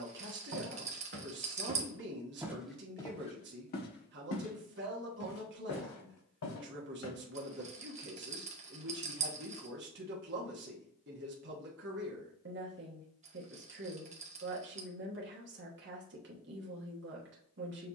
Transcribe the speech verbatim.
Castiel, for some means of meeting the emergency, Hamilton fell upon a plan, which represents one of the few cases in which he had recourse to diplomacy in his public career. Nothing, it was true, but she remembered how sarcastic and evil he looked when she